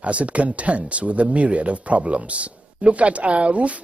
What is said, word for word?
as it contends with a myriad of problems. Look at our roof.